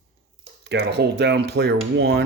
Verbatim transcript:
Got to hold down player one.